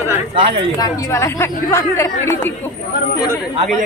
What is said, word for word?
राखी वाला राखी बांध कर आगे